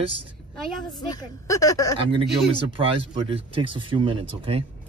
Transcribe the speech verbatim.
I have a sticker. I'm gonna give him a surprise, but it takes a few minutes, okay?